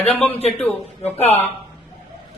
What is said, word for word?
కదంబం చెట్టు యొక్క